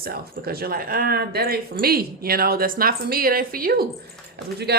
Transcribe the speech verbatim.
yourself because you're like, ah, that ain't for me. You know, that's not for me. It ain't for you. That's what you got.